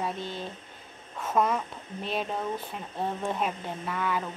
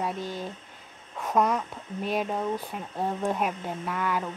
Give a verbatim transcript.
Swamp meadows and other have denied